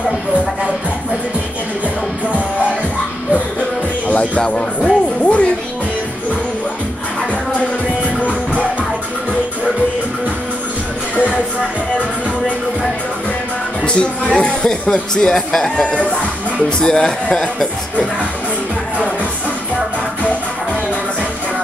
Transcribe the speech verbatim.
I like that one. Ooh, booty. Let me see. Let me see ass. Let me see ass.